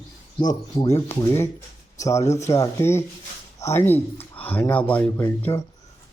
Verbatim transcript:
मग पुढे पुढे चालत राहते आणि हाणामारीपर्यंत